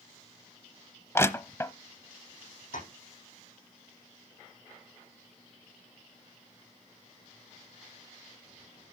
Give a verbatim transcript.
(no speech)